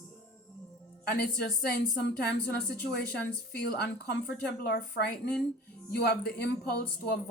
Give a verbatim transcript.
And it's just saying sometimes when a situations feel uncomfortable or frightening, you have the impulse to avoid